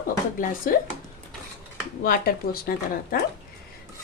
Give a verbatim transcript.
ఒక glass water పోసిన తర్వాత